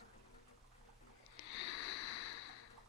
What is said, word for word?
(no speech)